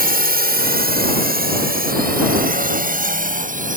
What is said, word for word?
(no speech)